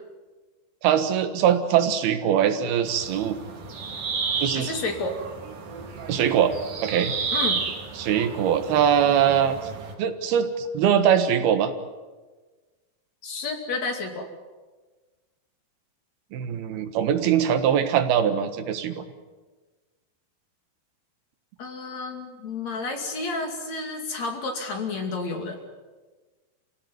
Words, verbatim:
它是算它是水果还是食物？不是。是水果。水果 ，OK。嗯。水果，它是是热带水果吗？是热带水果。嗯，我们经常都会看到的吗？这个水果？呃，马来西亚是差不多常年都有的。